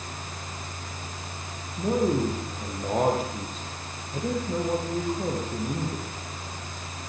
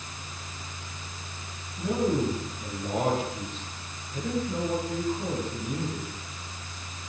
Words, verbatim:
No, a large piece. I don't know what we call it in English.